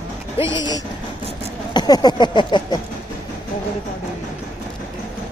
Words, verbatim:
Hey, hey, hey.